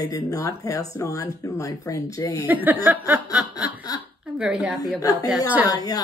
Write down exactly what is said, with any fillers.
I did not pass it on to my friend Jane. I'm very happy about that, yeah, too. Yeah.